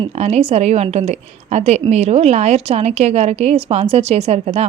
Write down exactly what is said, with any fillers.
అని సరయు అంటుంది. అదే మీరు లాయర్ చాణక్య గారికి స్పాన్సర్ చేశారు కదా,